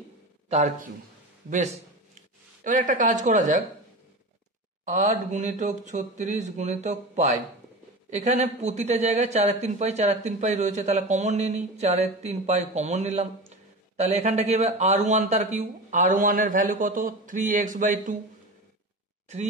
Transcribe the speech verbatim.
তার কিউ। বেশ, এবার একটা কাজ করা যাক, আট গুণিতক ছত্রিশ গুণিতক পাই, এখানে প্রতিটা জায়গায় চারের তিন পাই চারের তিন পাই রয়েছে, তাহলে কমন নিয়ে নিই, চারের তিন পাই কমন নিলাম, তাহলে এখানটা কি হবে আর ওয়ান তার কিউ, আর ওয়ান এর ভ্যালু কত three x by two, three